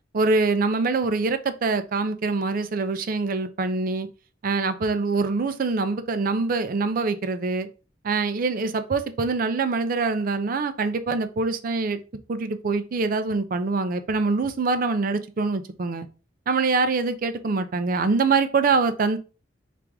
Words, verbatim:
ஒரு நம்ம மேல ஒரு இரக்கத்த காமிக்கிற மாரி சில விஷயங்கள் பண்ணி, அ அப்ப ஒரு லூசுன்னு நம்புக்க நம்ப நம்ப வைக்கிறது. அ என் சப்போஸ் இப்ப வந்து நல்ல மனிதரா இருந்தார்னா, கண்டிப்பா அந்த போலீஸ்லாம் கூட்டிட்டு போயிட்டு ஏதாவது ஒண்ணு பண்ணுவாங்க. இப்ப நம்ம லூசு மாரி நம்ம நடிச்சுட்டோம்னு வச்சுக்கோங்க. நம்மள யாரும் எதுவும் கேட்டுக்க மாட்டாங்க. அந்த மாரி கூட அவ தன்